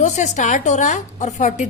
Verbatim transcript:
से स्टार्ट हो रहा है और फोर्टी